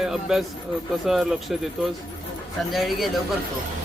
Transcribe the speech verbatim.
अभ्यास कसा लक्ष देतोस? संध्याकाळी गेलो करतो.